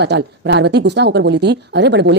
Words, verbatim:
चाल। पर आरवती गुस्सा होकर बोली थी, अरे बड़े बोले